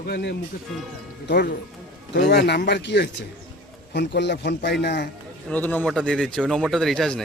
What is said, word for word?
ওখানে মুখে তোর তোর নাম্বার কি হয়েছে? ফোন করলে ফোন পাই না, নতুন নম্বরটা দিয়ে দিচ্ছে, ওই নম্বরটাতে রিচার্জ নেই।